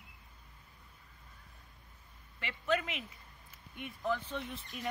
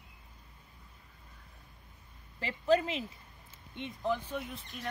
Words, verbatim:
Peppermint is also used in a